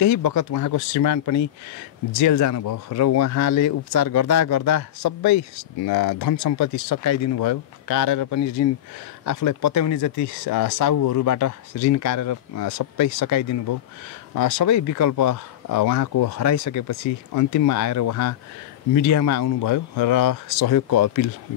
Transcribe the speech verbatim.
त्यही बखत उहाँको श्रीमान पनि जेल जानुभयो र उहाँले उपचार गर्दा गर्दा सबै धन सम्पत्ति सकाइदिनु भयो, कारेर पनि ऋण आफूलाई पत्याउने जति साहुहरूबाट ऋण कारेर सबै सकाइदिनु भयो। सबै विकल्प उहाँको हराइसकेपछि अन्तिममा आएर उहाँ मिडियामा आउनुभयो र सहयोगको अपिल